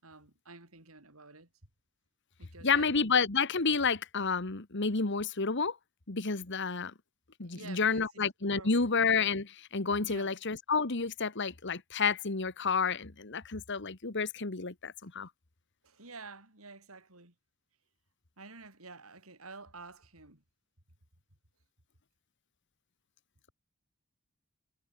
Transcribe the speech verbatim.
um, I'm thinking about it. Yeah, maybe, but that can be like um maybe more suitable because the yeah, you're not like in an Uber and and going to yeah. lectures. Oh, do you accept like like pets in your car and, and that kind of stuff? Like Ubers can be like that somehow. Yeah, yeah, exactly. I don't know. If, yeah, okay, I'll ask him.